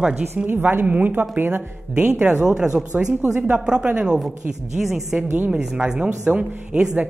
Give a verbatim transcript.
e vale muito a pena, dentre as outras opções, inclusive da própria Lenovo, que dizem ser gamers, mas não são. Esse daqui